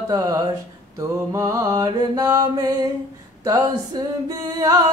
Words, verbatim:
বাতাস তোমার নামে তসবিহ